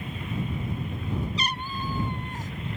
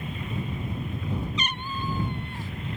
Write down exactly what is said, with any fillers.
(no speech)